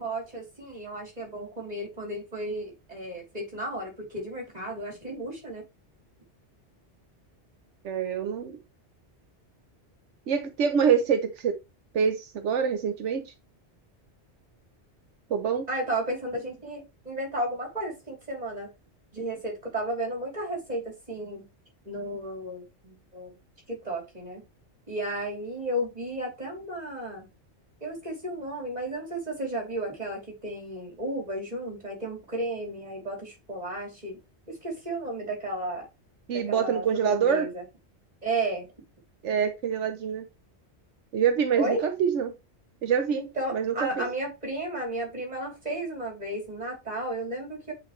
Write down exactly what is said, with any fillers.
pote assim, eu acho que é bom comer ele quando ele foi é, feito na hora, porque de mercado eu acho que ele murcha, né? É, eu não. E tem alguma receita que você fez agora, recentemente? Ficou bom? Ah, eu tava pensando a gente inventar alguma coisa esse fim de semana de receita, que eu tava vendo muita receita assim no, no TikTok, né? E aí eu vi até uma. Eu esqueci o nome, mas eu não sei se você já viu aquela que tem uva junto, aí tem um creme, aí bota chocolate. Eu esqueci o nome daquela. E daquela bota no congelador? Coisa. É. É, congeladinho, né? Eu já vi, mas Oi? nunca fiz, não. Eu já vi, então, mas nunca a, fiz. A minha prima, a minha prima, ela fez uma vez no Natal. Eu lembro que